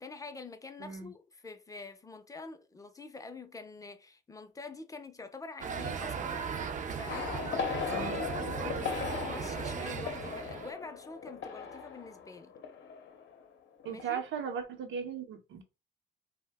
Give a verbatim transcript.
تاني حاجة المكان امم. نفسه في في في منطقة لطيفة قوي، وكان المنطقة دي كانت يعتبر عائلية أصلا. فكانت اه. مساحتها كويسة وما فيهاش شغل لوحدي، فالأجواء بعد الشغل كانت بتبقى لطيفة بالنسبة لي. انت ماشي. عارفة انا برضو جالي